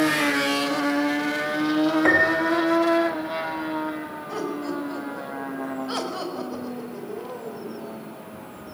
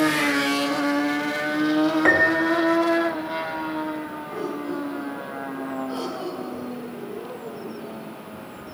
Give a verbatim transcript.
(no speech)